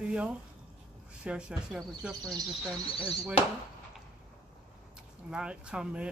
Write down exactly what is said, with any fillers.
video. Share, share, share with your friends and family as well. Like, comment.